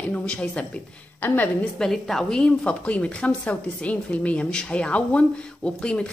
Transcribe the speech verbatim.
انه مش هيثبت. اما بالنسبه للتعويم فبقيمه خمسة وتسعين بالمية مش هيعوم، وبقيمه